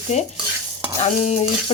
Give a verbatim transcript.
ఇప్పుడు